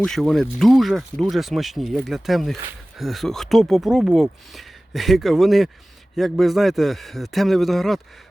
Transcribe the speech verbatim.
Тому що вони дуже-дуже смачні, як для темних. Хто попробував, вони, якби, знаєте, темний виноград